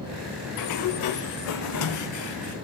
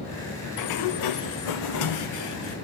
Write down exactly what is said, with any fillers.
(no speech)